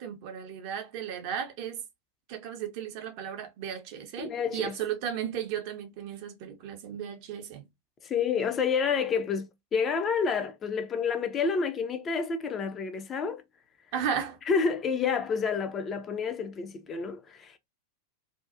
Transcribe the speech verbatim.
temporalidad de la edad es que acabas de utilizar la palabra V H S, V H S. Y absolutamente yo también tenía esas películas en V H S. Sí, o sea, y era de que pues llegaba, la, pues le ponía, la metía en la maquinita esa que la regresaba. Ajá. Y ya, pues ya la, la ponía desde el principio, ¿no?